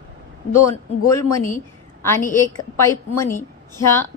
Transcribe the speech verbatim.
दोन गोल मनी आणि एक पाईप मनी ह्या